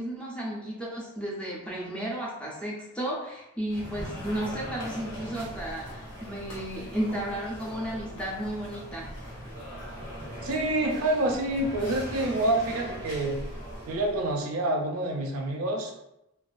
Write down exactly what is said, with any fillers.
Unos amiguitos desde primero hasta sexto y pues no sé, tal vez incluso hasta me entablaron como una amistad muy bonita. Sí, algo así, pues es que igual, fíjate que yo ya conocía a alguno de mis amigos